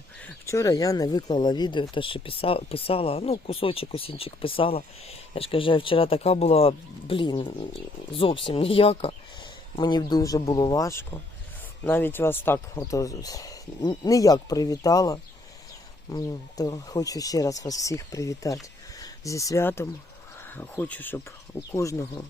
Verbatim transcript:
Вчора я не виклала відео, те, що писала, писала, ну, кусочок, кусінчик писала. Я ж кажу, вчора така була, блін, зовсім ніяка. Мені дуже було важко. Навіть вас так ото, ніяк привітала. То хочу ще раз вас всіх привітати зі святом. Хочу, щоб у кожного